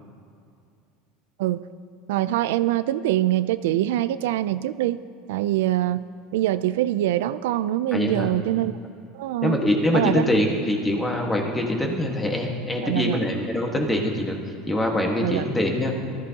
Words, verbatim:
Ừ, rồi thôi em, ơ, tính tiền, ờ, cho chị hai cái chai này trước đi, tại vì, ờ, bây giờ chị phải đi về đón con nữa, À, bây vậy hả? giờ cho nên Nếu mà chị nếu mà ở chị ngoài tính đó tiền thì chị qua quầy bên kia chị tính nha, tại em em rồi, tiếp rồi, viên bên rồi. này em đâu có tính tiền cho chị được, chị qua quầy bên kia Rồi, chị rồi. tính tiền nha.